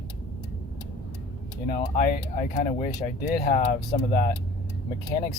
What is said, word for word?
You know, I, I kind of wish I did have some of that mechanics